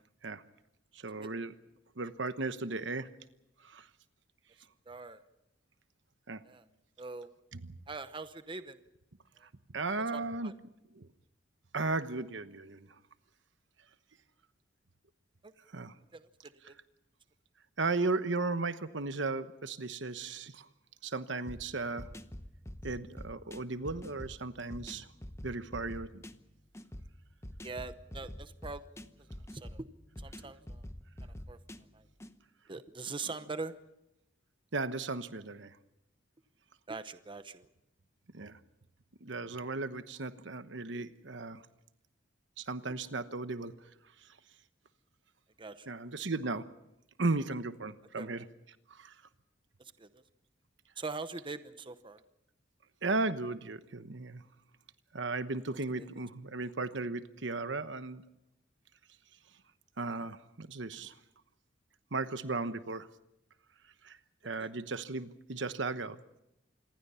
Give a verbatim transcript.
Yeah. So we're, we're partners today, eh? Yes, we are. Yeah. Yeah. So, uh, how's your day been? What's on your mind? Um, ah, good, good, good, good. Okay. Okay, that's good to hear. That's good. Uh, your your microphone is uh, as this is sometimes it's uh, it, uh, audible or sometimes very far. Your Yeah, that, that's probably because of my setup. Sometimes I'm kind of far from the mic. Th- Does this sound better? yeah, that sounds better. Got you, got you. Yeah, yeah. There's a while ago it's not uh, really uh, sometimes not audible. I got you. Yeah, that's good now. You can go from from Okay, here. that's good. That's good. So, how's your day been so far? Yeah, good, good, good. Yeah. Uh, I've been talking with, Good. That's I've been partnered with Kiara and uh, what's this? Marcus Brown before. Uh, okay. He just leave, he just lag out.